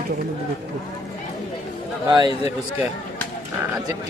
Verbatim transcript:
ভাই যে ফুচকা